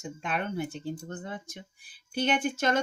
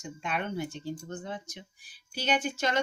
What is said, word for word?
দারুণ হয়েছে কিন্তু, বুঝতে পারছো? ঠিক আছে, চলো